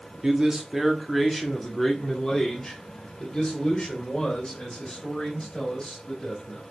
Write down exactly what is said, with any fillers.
Through this fair creation of the great Middle Age, the dissolution was, as historians tell us, the death knell.